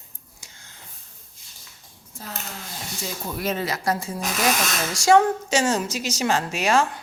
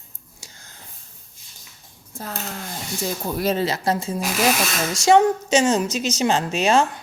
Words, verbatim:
자, 이제 고개를 약간 드는 게, 시험 때는 움직이시면 안 돼요.